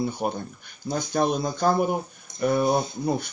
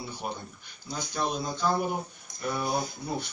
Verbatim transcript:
органів. Нас зняли на камеру, ну,